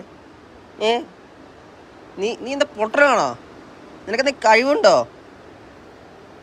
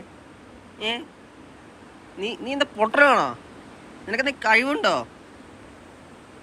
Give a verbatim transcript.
ഏ നീ നീ എന്താ പൊട്ടനാണോ? നിനക്ക് നീ കഴിവുണ്ടോ?